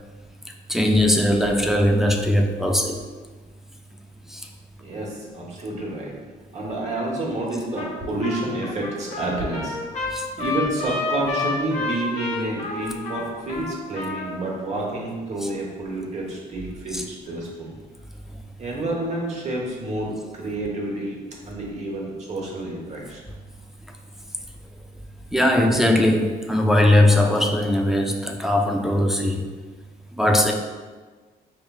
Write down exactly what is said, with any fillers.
changes in lifestyle, industry, and policy. Yes, absolutely right. And I also noticed the pollution affects happiness. Even subconsciously being in a clean park feels claiming, but walking through a polluted street feels stressful. Environment shapes moods, creativity, and even social interaction. Yeah, exactly. And wildlife suffers in a ways that often to see birds